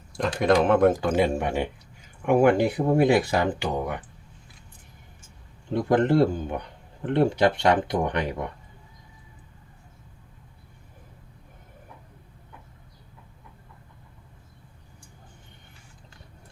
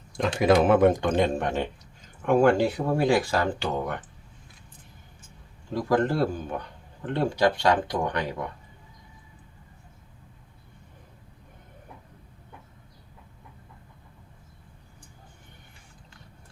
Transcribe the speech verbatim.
พี่น้องมาเบิ่งตัวเน้นบาดนี้เอาวันนี้คือว่ามีเลขสามตัววะหรือเพิ่นลืมบ่เพิ่นลืมจับสามตัวให้บ่